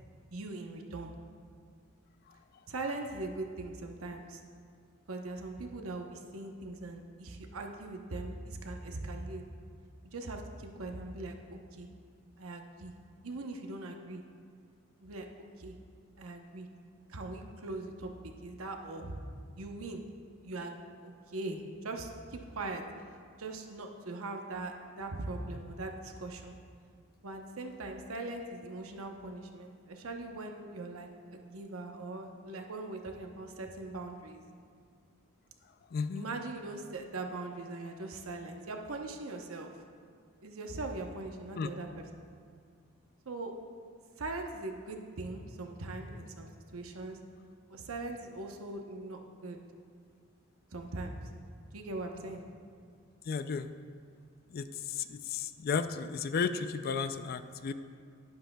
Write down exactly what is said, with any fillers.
you in return. Silence is a good thing sometimes because there are some people that will be saying things, and if you argue with them, it can escalate. You just have to keep quiet and be like, okay, I agree. Even if you don't agree, be like, okay, I agree. Can we close the topic? Is that all? You win. You are okay. Just keep quiet. Just not to have that that problem or that discussion. But at the same time, silence is emotional punishment, especially when you're like a giver, or like when we're talking about setting boundaries. Imagine you don't set that boundaries and you're just silent. You're punishing yourself. It's yourself you're punishing, not the other person. So silence is a good thing sometimes in some situations, but silence is also not good sometimes. Do you get what I'm saying? Yeah, I do. It's it's you have to. It's a very tricky balancing act.